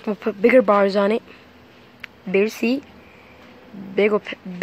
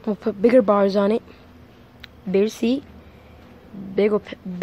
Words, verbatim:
I'm gonna put bigger bars on it. Bigger seat. Big,